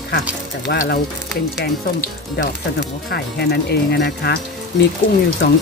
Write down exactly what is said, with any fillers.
ค่ะแต่ว่าเราเป็นแกงส้มดอกสโหน่ไข่แค่นั้นเองนะคะมีกุ้งอยู่สอง